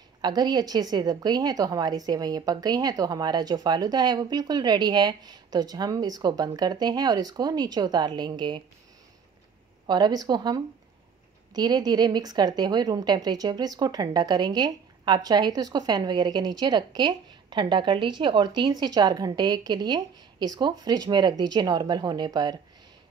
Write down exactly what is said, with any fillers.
अगर ये अच्छे से दब गई हैं तो हमारी सेवइयाँ पक गई हैं, तो हमारा जो फालूदा है वो बिल्कुल रेडी है। तो हम इसको बंद करते हैं और इसको नीचे उतार लेंगे। और अब इसको हम धीरे धीरे मिक्स करते हुए रूम टेम्परेचर पर इसको ठंडा करेंगे। आप चाहे तो इसको फ़ैन वगैरह के नीचे रख के ठंडा कर लीजिए और तीन से चार घंटे के लिए इसको फ्रिज में रख दीजिए नॉर्मल होने पर।